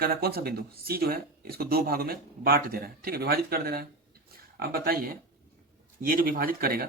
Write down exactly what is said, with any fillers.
कह रहा कौन सा बिंदु सी जो है इसको दो भागों में बांट दे रहा है, ठीक है, विभाजित कर दे रहा है। अब बताइए ये जो विभाजित करेगा